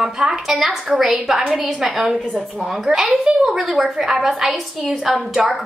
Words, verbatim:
compact, and that's great, but I'm gonna use my own because it's longer. Anything will really work for your eyebrows. I used to use um, dark